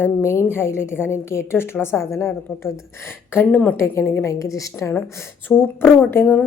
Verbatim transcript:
Main highlight. കാരണം എനിക്ക് ഏറ്റവും ഇഷ്ടമുള്ള സാധനമായിരുന്നു കേട്ടോ ഇത്. കണ്ണും മുട്ടയൊക്കെ എനിക്ക് ഭയങ്കര ഇഷ്ടമാണ്. സൂപ്പർ മുട്ടയെന്ന് പറഞ്ഞാൽ